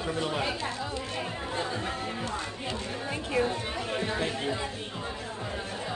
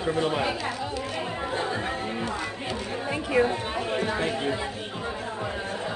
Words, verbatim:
Criminal Minds. Thank you. Thank you.